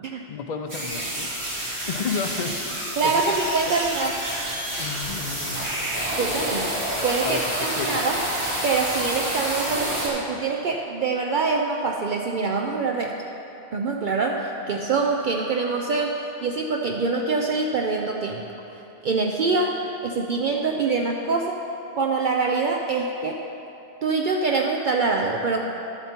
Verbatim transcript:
No podemos terminar. Claro que sí puede terminar. Puede que nada, pero si en examen de conversación tú tienes que, de verdad es más fácil decir, mira, vamos a hablar de esto. Vamos a aclarar qué somos, qué no queremos ser, y así porque yo no quiero seguir perdiendo tiempo, energía, sentimientos y demás cosas, cuando la realidad es que tú y yo queremos instalar algo, pero